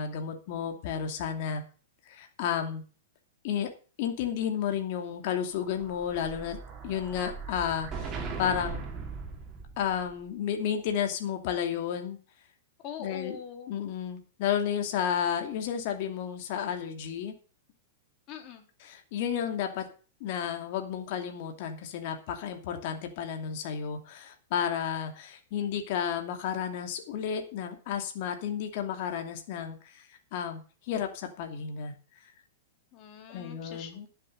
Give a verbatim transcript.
gamot mo pero sana, um, i intindihin mo rin yung kalusugan mo lalo na't yun nga, ah, parang, um, ma maintenance mo pala yun. Dahil Oo. mm, lalo na yung sa yung sinasabi mong sa allergy. Mm. Yun yung dapat na 'wag mong kalimutan kasi napakaimportante pala nun sa'yo para hindi ka makaranas ulit ng asthma at hindi ka makaranas ng, um, hirap sa paghinga. Hmm, sa Ayun.